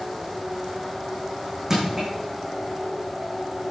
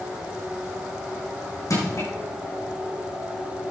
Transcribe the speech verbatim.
(no speech)